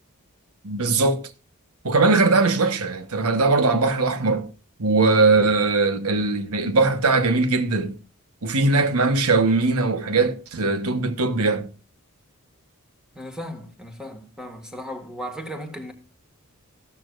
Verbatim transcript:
بالظبط. وكمان الغردقه مش وحشه، يعني انت الغردقه برضو على البحر الاحمر، والبحر بتاعها جميل جدا، وفي هناك ممشى ومينا وحاجات توب التوب يعني. انا فاهمك انا فاهمك فاهمك الصراحه، وعلى فكره ممكن